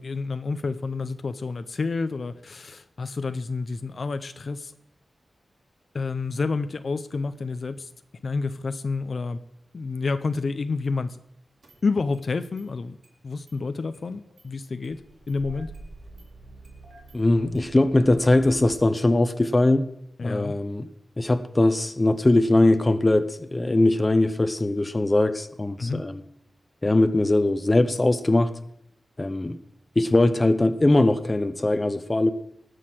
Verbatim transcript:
irgendeinem Umfeld von einer Situation erzählt oder hast du da diesen diesen Arbeitsstress, ähm, selber mit dir ausgemacht, in dir selbst hineingefressen oder, hm, ja, konnte dir irgendjemand überhaupt helfen? Also, wussten Leute davon, wie es dir geht in dem Moment? Hm, ich glaube, mit der Zeit ist das dann schon aufgefallen. Ja. Ähm, ich habe das natürlich lange komplett äh, in mich reingefressen, wie du schon sagst, und Mhm. ähm, ja, mit mir sehr so selbst ausgemacht. Ähm, ich wollte halt dann immer noch keinem zeigen, also vor allem